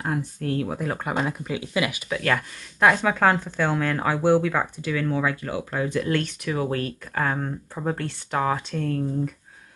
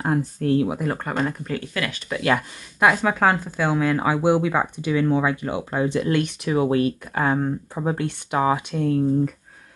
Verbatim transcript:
and see what they look like when they're completely finished. But yeah, that is my plan for filming. I will be back to doing more regular uploads, at least two a week, um, probably starting